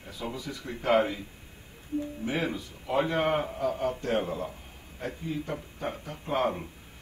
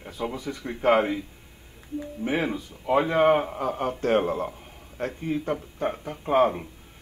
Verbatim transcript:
É só vocês clicarem menos, olha a, a tela lá. É que tá, tá, tá claro.